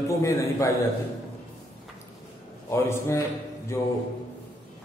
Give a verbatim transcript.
में नहीं पाई जाती और इसमें जो